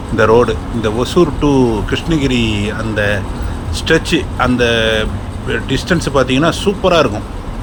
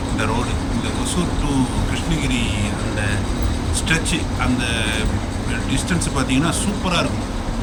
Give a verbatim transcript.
இந்த ரோடு, இந்த ஒசூர் டு கிருஷ்ணகிரி அந்த ஸ்ட்ரெச்சு, அந்த டிஸ்டன்ஸ் பார்த்திங்கன்னா சூப்பராக இருக்கும்.